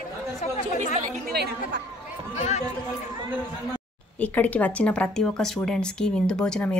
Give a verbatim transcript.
ఇక్కడికి వచ్చిన ప్రతి ఒక్క స్టూడెంట్స్కి విందు భోజనం